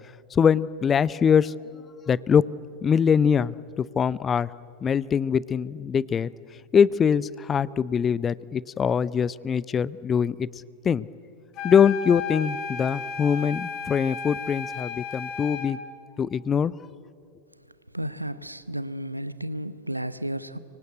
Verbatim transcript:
So when glaciers that look millennia to form are melting within decades, it feels hard to believe that it's all just nature doing its thing. Don't you think the human fra- footprints have become too big to ignore? Perhaps the melting glaciers